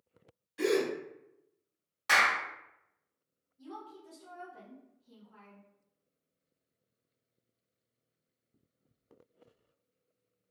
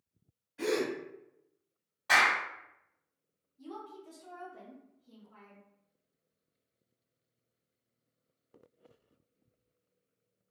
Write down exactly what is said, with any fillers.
You won't keep the store open? He inquired.